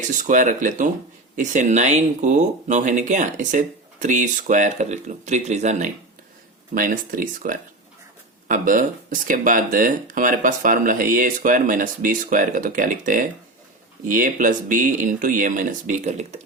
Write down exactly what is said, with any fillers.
X square रख लेता हूं, इसे नाइन को नौ है ने क्या, इसे थ्री स्क्वायर कर लेता हूं, थ्री थ्री जा नाइन माइनस थ्री स्क्वायर। अब उसके बाद हमारे पास फार्मूला है ए स्क्वायर माइनस बी स्क्वायर का, तो क्या लिखते हैं, ए प्लस बी इंटू ए माइनस बी कर लिखते हैं।